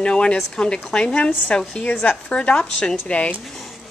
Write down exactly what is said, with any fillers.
No one has come to claim him, so he is up for adoption today.